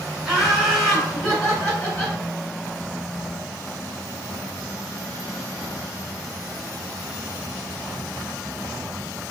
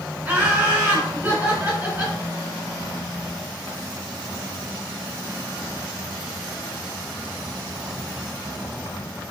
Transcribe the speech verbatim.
(no speech)